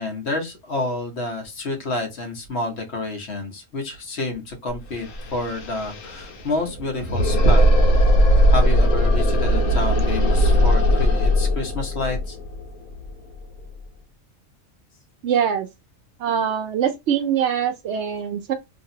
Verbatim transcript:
And there's all the streetlights and small decorations, which seem to compete for the most beautiful spot. Have you ever visited a town famous for cri- its Christmas lights? Yes. Uh, Las Piñas and Sa-